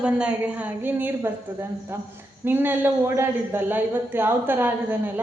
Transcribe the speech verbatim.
ಬಂದಾಗೆ ಹಾಗೆ ನೀರು ಬರ್ತದೆ ಅಂತ. ನಿನ್ನೆಲ್ಲ ಓಡಾಡಿದ್ದಲ್ಲ, ಇವತ್ತು ಯಾವ ಥರ ಆಗಿದೆನೆಲ್ಲ